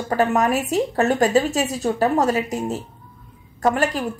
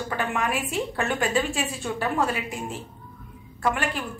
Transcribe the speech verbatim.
చూపటం మానేసి కళ్ళు పెద్దవి చేసి చూడటం మొదలెట్టింది. కమలకి